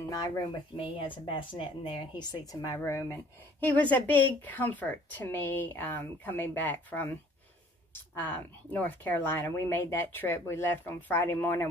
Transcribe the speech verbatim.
in my room with me. He has a bassinet in there, and he sleeps in my room. And he was a big comfort to me um, coming back from um, North Carolina. We made that trip. We left on Friday morning.